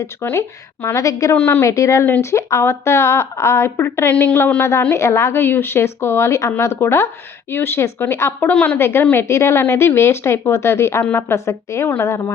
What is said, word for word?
తెచ్చుకొని మన దగ్గర ఉన్న మెటీరియల్ నుంచి అవత ఇప్పుడు ట్రెండింగ్లో ఉన్నదాన్ని ఎలాగ యూజ్ చేసుకోవాలి అన్నది కూడా యూజ్ చేసుకోండి. అప్పుడు మన దగ్గర మెటీరియల్ అనేది వేస్ట్ అయిపోతుంది అన్న ప్రసక్తే ఉండదన్నమాట.